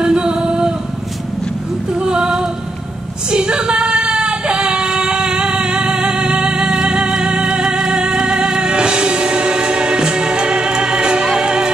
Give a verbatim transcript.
のことを死ぬまで